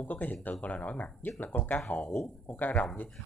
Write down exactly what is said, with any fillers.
có cái hiện tượng gọi là nổi mặt, nhất là con cá hổ, con cá rồng,